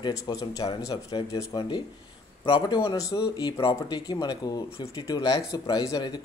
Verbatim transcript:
Updates కోసం ఛానల్ని subscribe చేసుకోండి. ప్రాపర్టీ ఓనర్స్ ఈ ప్రాపర్టీకి మనకు ఫిఫ్టీ టూ ల్యాక్స్ ప్రైస్ అనేది